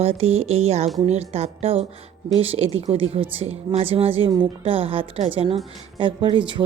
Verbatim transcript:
হাতে এই আগুনের তাপটাও বেশ এদিক ওদিক হচ্ছে, মাঝে মাঝে মুখটা হাতটা যেন একবারে ঝোল